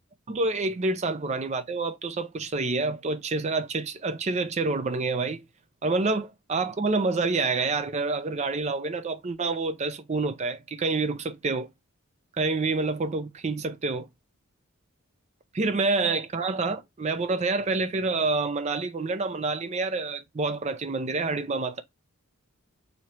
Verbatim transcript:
वो तो एक डेढ़ साल पुरानी बात है, वो अब तो सब कुछ सही है, अब तो अच्छे से अच्छे अच्छे से अच्छे रोड बन गए हैं भाई। और मतलब आपको मतलब मजा भी आएगा यार, अगर अगर गाड़ी लाओगे ना, तो अपना वो होता है, सुकून होता है कि कहीं भी रुक सकते हो, कहीं भी मतलब फोटो खींच सकते हो। फिर मैं कहाँ था, मैं बोल रहा था यार पहले फिर अ, मनाली घूम लेना। मनाली में यार अ, बहुत प्राचीन मंदिर है हडिम्बा माता।